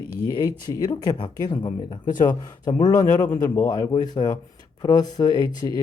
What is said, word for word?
이 에이치 이렇게 바뀌는 겁니다. 그죠? 자, 물론 여러분들 뭐 알고 있어요? 플러스 에이치 일